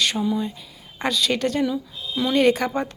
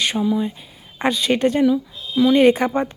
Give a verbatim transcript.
সময়, আর সেটা যেন মনে রেখাপাত